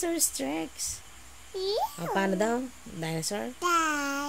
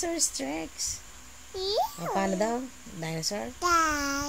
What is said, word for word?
Rex. Oh, paano daw? Dinosaur?